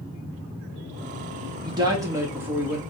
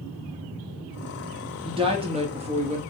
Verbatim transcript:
He died the night before he went